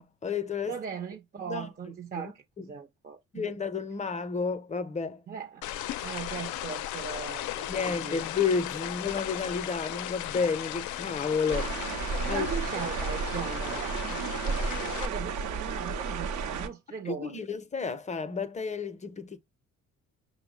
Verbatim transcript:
Ho detto, è Vabbè, non no, importa, non si sa che cos'è un corpo. diventato un mago, vabbè. Vabbè, ma non c'è essere Niente, pure nella totalità, non va bene, che cavolo. Ma chi c'è uno stregone? Capito, stai a fare la battaglia L G B T.